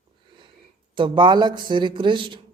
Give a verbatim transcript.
तो बालक श्री कृष्ण